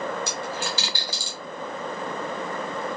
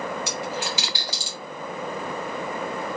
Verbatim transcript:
(no speech)